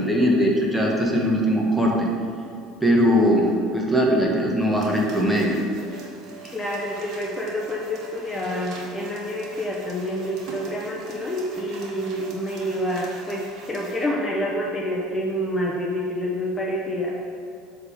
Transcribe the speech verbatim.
bien, de hecho ya este es el último corte, pero pues claro, la idea es no bajar el promedio. Claro, yo recuerdo cuando estudiaba en la universidad también de programación y me iba, pues creo que era una de las materias que más difíciles me parecía